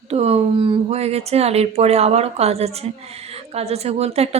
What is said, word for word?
তো উম হয়ে গেছে আর এরপরে আবারও কাজ আছে। কাজ আছে বলতে একটা